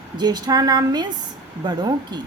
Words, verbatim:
ज्येष्ठा नाम मीन्स बड़ों की।